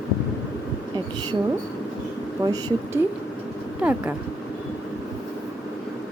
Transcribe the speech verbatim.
একশো পঁয়ষট্টি টাকা।